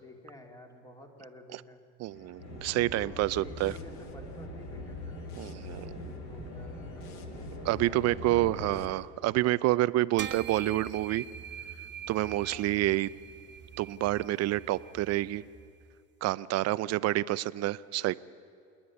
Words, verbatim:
देखे हैं यार, बहुत सारे देखे हैं। हम्म, सही टाइम पास होता है। जैसे बचपन में क्रिकेट खेलते थे, हम्म, क्रिकेट हो गया, कबड्डी अभी तो मेरे को, हो गया। हाँ अभी मेरे को अगर कोई बोलता है बॉलीवुड मूवी, तो मैं मोस्टली यही, तुम्बाड़ मेरे लिए टॉप पे रहेगी। कांतारा मुझे बड़ी पसंद है। साइक